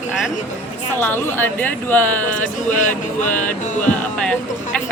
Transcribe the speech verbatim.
kan selalu ada dua dua dua dua apa ya